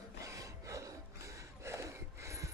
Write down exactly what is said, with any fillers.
(no speech)